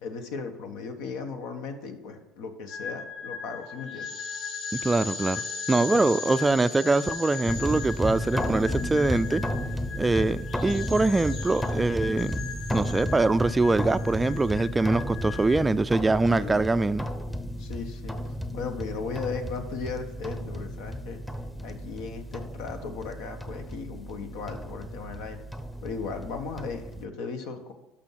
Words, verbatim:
Es decir, el promedio que llega normalmente y pues lo que sea, lo pago, ¿sí me entiendes? Claro, claro. No, pero, o sea, en este caso, por ejemplo, lo que puedes hacer es poner ese excedente eh, y, por ejemplo, eh, no sé, pagar un recibo del gas, por ejemplo, que es el que menos costoso viene, entonces ya es una carga menos. Sí, sí. Bueno, pero yo no voy a ver cuánto llega el este, porque sabes que aquí en este estrato por acá, pues aquí llega un poquito alto por el tema del aire. Pero igual, vamos a ver, yo te aviso